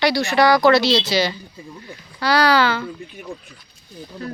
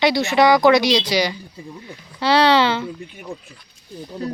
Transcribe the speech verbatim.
একটাই দুশো টাকা করে দিয়েছে। হ্যাঁ